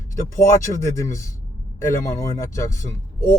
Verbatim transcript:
işte poacher dediğimiz eleman oynatacaksın. O